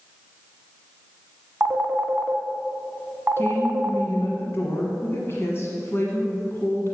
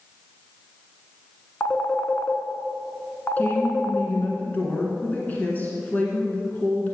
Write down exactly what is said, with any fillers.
Katie leaving the door with a kiss flavored with cold